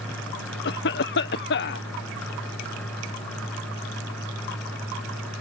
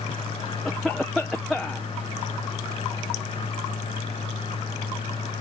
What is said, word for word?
(no speech)